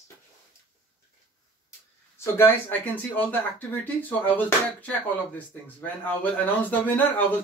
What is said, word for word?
So guys, I can see all the activity. So I will check, check all of these things. When I will announce the winner, I will